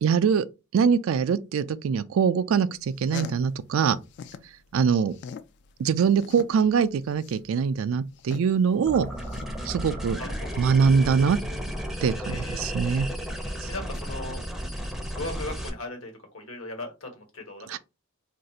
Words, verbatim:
やる、何かやるっていう時にはこう動かなくちゃいけないんだなとか、あの、自分でこう考えていかなきゃいけないんだなっていうのをすごく学んだなっていう感じですね。私なんかその語学学校に入られたりとかこういろいろやられたと思うけど、なんか